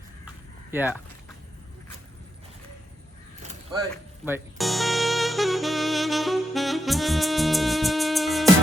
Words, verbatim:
Yeah. Bye. Bye.